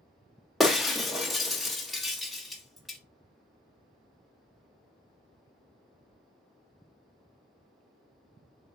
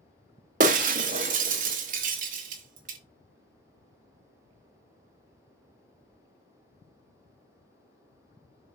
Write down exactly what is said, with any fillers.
(no speech)